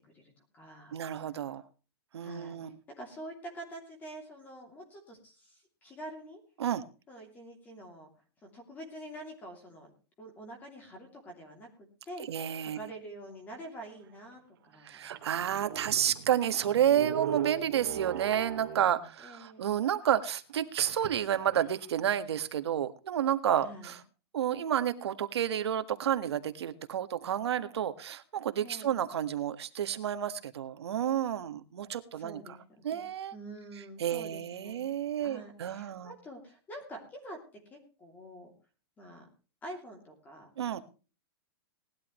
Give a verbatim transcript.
てくれるとか。なるほど。うはい。ーん。だからそういった形で、その、もうちょっと、し気軽に、うん。そのいちにちの、その特別に何かをその、おお腹に貼るとかではなくって、ええ。測れるようになればいいなとか。ああ、確かにそれをも便利ですよね。なんか、えうん、え。なんかできそうで意外まだできてないですけど、でもなんか、はい。うん、今ね、こう時計で色々と管理ができるってことを考えると、なんかできそうなええ。感じもしてしまいますけど、うーん、もうちょっとそうです何か、ね。よね。うーん、へそうですね。はい。え、うあん。と、なんか今って結構、まあ、iPhone とかうん。